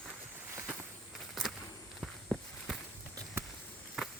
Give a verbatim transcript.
(no speech)